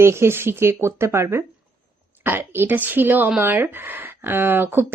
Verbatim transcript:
দেখে শিখে করতে পারবে। আর এটা ছিল আমার খুব